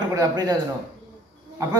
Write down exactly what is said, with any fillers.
அப்படிதான் அப்போ